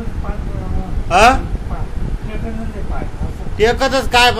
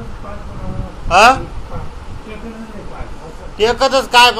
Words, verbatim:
टेकतच काय